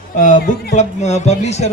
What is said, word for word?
book publisher